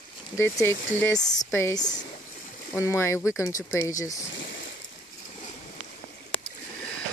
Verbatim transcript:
They take less space on my Wacom two pages.